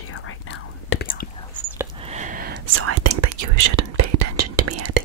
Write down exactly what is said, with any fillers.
video right now, to be honest. So I think that you shouldn't pay attention to me. I think